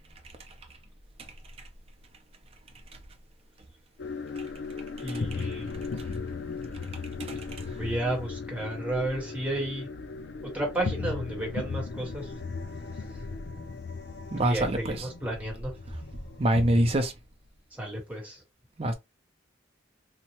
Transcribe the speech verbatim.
Y voy a buscar a ver si hay otra página donde vengan más cosas. Va, y sale seguimos pues. planeando. Va y me dices. Sale pues. Va.